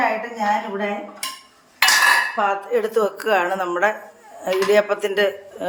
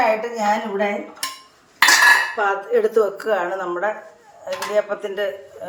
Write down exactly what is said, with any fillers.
ആയിട്ട് ഞാനിവിടെ എടുത്ത് വെക്കുകയാണ് നമ്മുടെ ഇടിയപ്പത്തിൻ്റെ